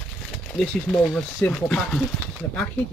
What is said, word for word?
This is more of a simple package. It's a package.